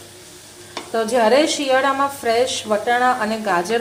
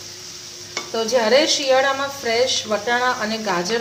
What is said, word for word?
તો જ્યારે શિયાળામાં ફ્રેશ વટાણા અને ગાજર